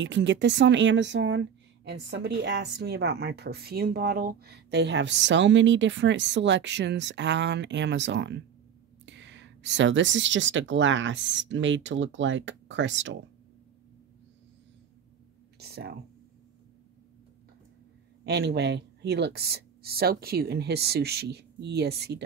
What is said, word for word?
You can get this on Amazon. And somebody asked me about my perfume bottle. They have so many different selections on Amazon. So this is just a glass made to look like crystal. So. Anyway, he looks so cute in his sushi. Yes, he does.